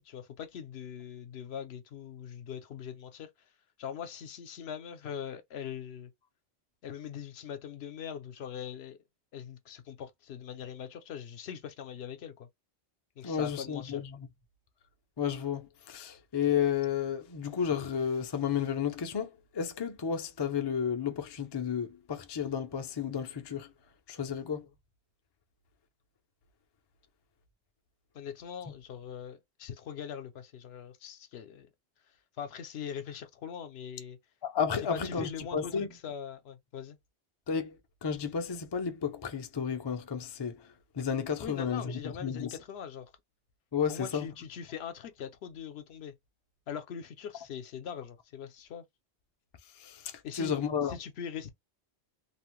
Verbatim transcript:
Tu vois, faut pas qu'il y ait de, de vagues et tout, où je dois être obligé de mentir. Genre, moi, si, si, si ma meuf, euh, elle, elle me met des ultimatums de merde, ou genre, elle, elle, elle se comporte de manière immature, tu vois, je sais que je vais pas finir ma vie avec elle, quoi. Donc, ça Ouais, sert à je pas de sais. mentir. Ouais, je vois. Et euh, du coup, genre, euh, ça m'amène vers une autre question. Est-ce que toi, si tu avais l'opportunité de partir dans le passé ou dans le futur, tu choisirais quoi? Honnêtement, genre, euh, c'est trop galère le passé. Genre, c'est- y a- enfin, après, c'est réfléchir trop loin, mais je Après, sais pas, après tu quand fais je le dis moindre passé, truc, ça. Ouais, vas-y. t'as- quand je dis passé, c'est pas l'époque préhistorique ou un truc comme ça, c'est les années Oui, non, quatre-vingts, non, les mais je veux années dire même les années quatre-vingt-dix. quatre-vingts, genre. Ouais, Pour c'est moi, ça. tu, tu, tu fais un truc, il y a trop de retombées. Alors que le futur, c'est c'est d'argent, c'est pas, tu vois. Et Tu sais, genre si, si moi, tu peux y rester.